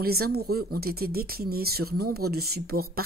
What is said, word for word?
Les amoureux ont été déclinés sur nombre de supports